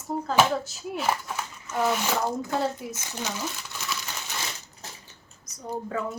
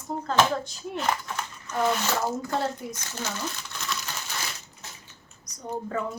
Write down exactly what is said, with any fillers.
Colour వచ్చి brown colour తీసుకున్నాను. So brown